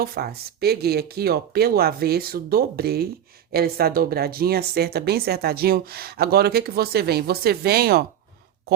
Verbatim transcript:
eu faço? Peguei aqui, ó, pelo avesso, dobrei, ela está dobradinha, certa, bem acertadinho. Agora, o que que você vem? Você vem, ó, com